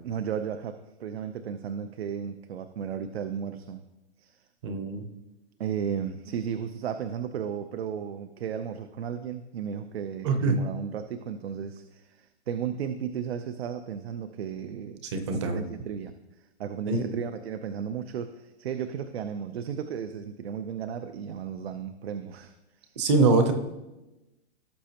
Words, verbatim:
No, yo, yo acá precisamente pensando en qué, qué voy a comer ahorita de almuerzo. Mm. Eh, sí, sí, justo estaba pensando, pero, pero quedé a almorzar con alguien y me dijo que, que Ok. se demoraba un ratico, entonces tengo un tiempito y sabes que estaba pensando que Sí, la competencia de contame. trivia, la competencia de trivia me tiene pensando mucho. Sí, yo quiero que ganemos. Yo siento que se sentiría muy bien ganar y además nos dan un premio. Sí, no, te-